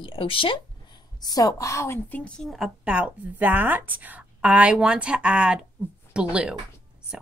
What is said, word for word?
the ocean. So, oh, and thinking about that, I want to add blue. So